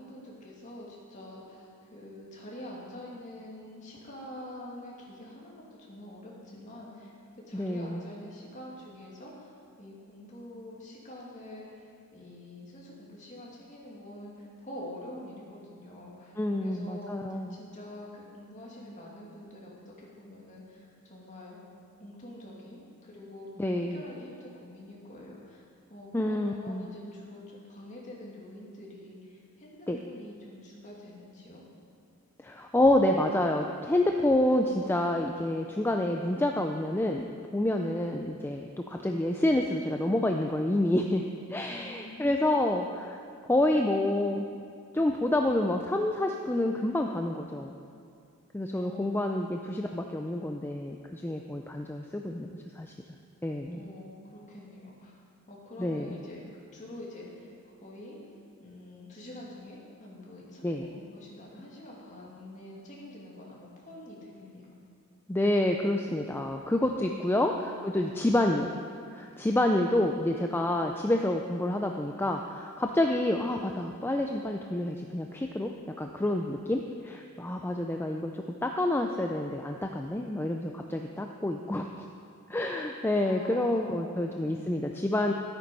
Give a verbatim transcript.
팟캐스트께서 진짜 그 자리에 앉아 있는 시간을 길게 하는 것도 정말 어렵지만 그 자리에 네. 앉아 있는 시간 중에서 이 공부 시간을 이 순수 공부 시간을 챙기는 건 더 어려운 일이거든요. 음, 그래서 맞아요. 진짜 그 공부하시는 많은 분들의 어떻게 보면은 정말 공통적인 그리고 네. 해결하기 힘든 고민일 거예요. 어 그러면 음, 이제 주로 좀 방해되는 요인들이 네. 핸드폰이 좀 주가 되는지요? 어, 네, 맞아요. 핸드폰 진짜 이게 중간에 문자가 오면은, 보면은 이제 또 갑자기 에스엔에스로 제가 넘어가 있는 거예요, 이미. 음. 그래서 거의 뭐, 좀 보다 보면 막 삼, 사십 분은 금방 가는 거죠. 그래서 저는 공부하는 게 두 시간밖에 없는 건데, 그 중에 거의 반절을 쓰고 있는 거죠, 사실은. 네. 어 그렇겠네요. 어 그러면 네. 이제 주로 이제 거의 음 두 시간 중에 한 뭐 삼십 분 네. 공부하신다면 한 시간 반을 책임지는 건 아마 폰이 되겠네요. 네, 그렇습니다. 그것도 있고요. 그리고 또 집안일. 집안일도 이제 제가 집에서 공부를 하다 보니까 갑자기 '아 맞다. 빨래 좀 빨리 돌려야지 그냥 퀵으로.' 약간 그런 느낌? '아 맞아. 내가 이걸 쪼끔 닦아 놨어야 되는데 안 닦았네.' 막 이러면서 갑자기 닦고 있고. 네, 그런 어 것도 좀 있습니다. 집안